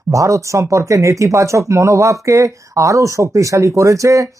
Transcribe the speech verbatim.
ভারত সম্পর্কে নেতিবাচক মনোভাবকে আরও শক্তিশালী করেছে।